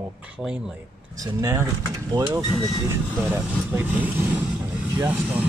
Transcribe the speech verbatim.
more cleanly. So now the oil from the dish is spread out completely, and just on